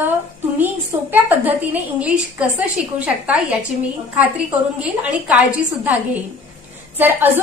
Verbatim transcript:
तुम्ही सोप्या पद्धतीने इंग्लिश कसं शिकू शकता याची मी खात्री करून घेईन आणि काळजी सुद्धा घेईन. जर अजून